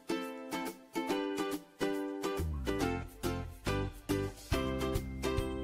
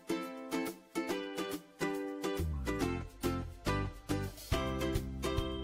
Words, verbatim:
(no speech)